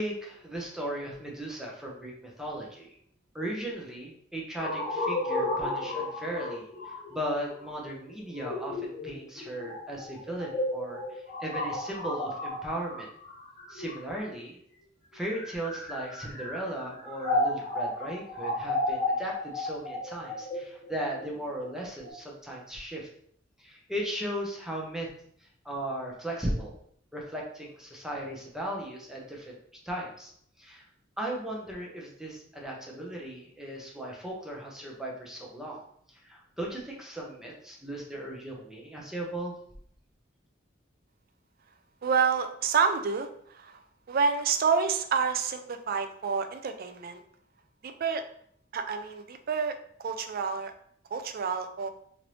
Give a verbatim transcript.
Take the story of Medusa from Greek mythology. Originally a tragic figure punished unfairly, but modern media often paints her as a villain or even a symbol of empowerment. Similarly, fairy tales like Cinderella or Little Red Riding Hood have been adapted so many times that the moral lessons sometimes shift. It shows how myths are flexible, reflecting society's values at different times. I wonder if this adaptability is why folklore has survived for so long. Don't you think some myths lose their original meaning as they evolve? Well, some do. When stories are simplified for entertainment, deeper I mean deeper cultural cultural or